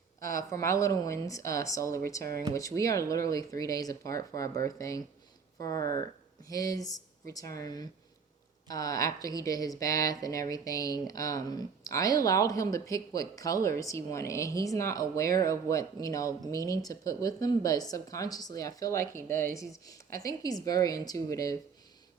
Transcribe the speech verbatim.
Uh, for my little one's uh, solar return, which we are literally three days apart for our birthday, for his return, uh, after he did his bath and everything, um, I allowed him to pick what colors he wanted. And he's not aware of what, you know, meaning to put with them, but subconsciously I feel like he does. He's, I think he's very intuitive.